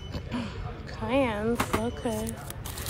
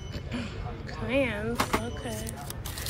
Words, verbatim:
Crayons, okay.